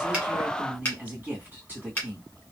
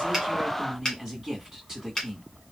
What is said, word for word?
Take your family as a gift to the king.